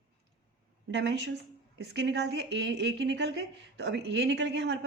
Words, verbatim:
dimensions, इसके निकाल दिए, ए ए की निकल गए, तो अभी ये निकल गया हमारे पास